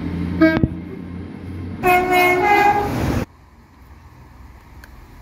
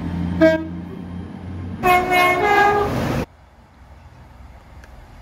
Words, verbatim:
(no speech)